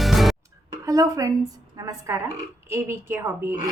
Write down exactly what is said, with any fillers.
Hello friends, ನಮಸ್ಕಾರ. A V K hobby